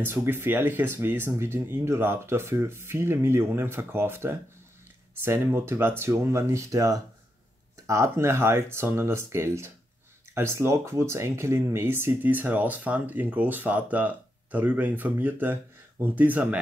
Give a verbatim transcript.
ein so gefährliches Wesen wie den Indoraptor für viele Millionen verkaufte. Seine Motivation war nicht der Artenerhalt, sondern das Geld. Als Lockwoods Enkelin Macy dies herausfand, ihren Großvater darüber informierte und dieser